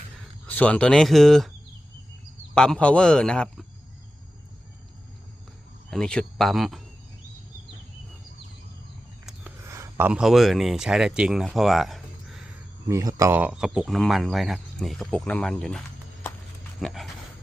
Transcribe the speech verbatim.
ส่วนตัวนี้คือปั๊ม power นะครับอันนี้ชุดปั๊มปั๊ม power นี่ใช้ได้จริงนะเพราะว่ามีเขาต่อกระปุกน้ำมันไว้นะครับนี่กระปุกน้ำมันอยู่นี่เนี่ย